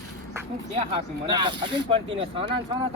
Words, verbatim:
હું ક્યાં હાકું મને ખબર પડતી ને સોના સોના